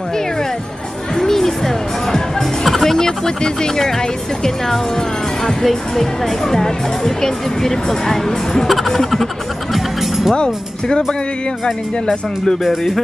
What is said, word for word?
Carrot, miso. When you put this in your eyes, you can now uh, blink blink like that. You can do beautiful eyes. Wow! Siguro pag nagiging kanin dyan, lasang blueberry.